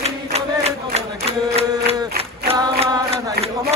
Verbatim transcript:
認めることなく変わらない想い